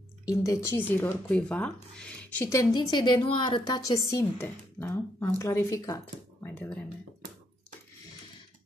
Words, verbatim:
indeciziilor cuiva și tendinței de nu a arăta ce simte. Da? Am clarificat mai devreme.